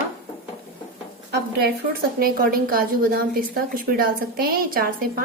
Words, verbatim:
अब dry fruits अपने according काजू बादाम पिस्ता कुछ भी डाल सकते हैं, चार से पांच।